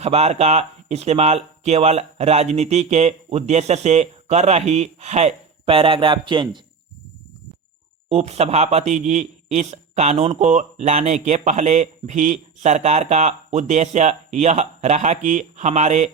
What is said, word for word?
अखबार का इस्तेमाल केवल राजनीति के उद्देश्य से कर रही है। Paragraph change. उपसभापति जी, इस कानून को लाने के पहले भी सरकार का उद्देश्य यह रहा कि हमारे